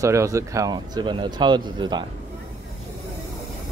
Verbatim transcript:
这六是看哦，日本的超额纸质版。